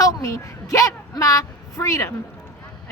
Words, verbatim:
help me get my freedom.